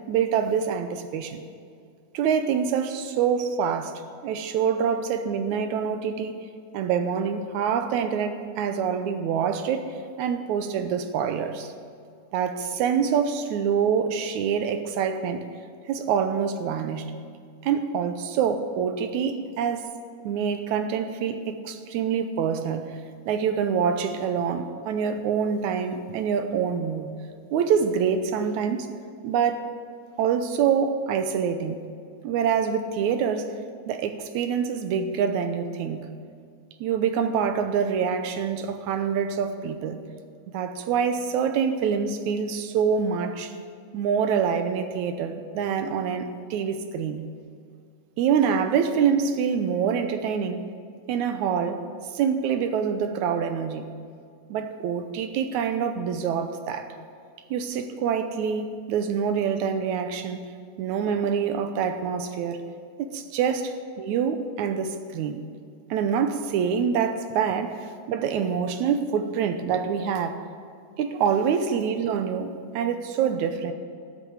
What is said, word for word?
built up this anticipation. Today things are so fast. A show drops at midnight on O T T, and by morning half the internet has already watched it and posted the spoilers. That sense of slow, shared excitement has almost vanished. And also, O T T has made content feel extremely personal, like you can watch it alone, on your own time, in your own mood, which is great sometimes, but also isolating. Whereas with theaters, the experience is bigger than you think. You become part of the reactions of hundreds of people. That's why certain films feel so much more alive in a theater than on a T V screen. Even average films feel more entertaining in a hall simply because of the crowd energy. But O T T kind of dissolves that. You sit quietly, there's no real time reaction, no memory of the atmosphere. It's just you and the screen. And I'm not saying that's bad, but the emotional footprint that we have, it always leaves on you and it's so different.